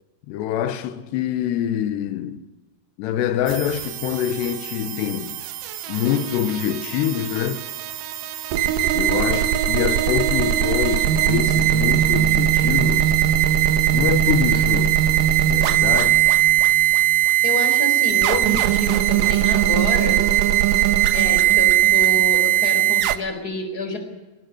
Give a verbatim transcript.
Eu acho que, na verdade, eu acho que quando a gente tem muitos objetivos, né? Eu acho que as conclusões desses muitos objetivos não é tudo junto, na verdade. Eu acho assim, o objetivo que eu tenho agora é que eu tô, eu quero conseguir abrir, eu já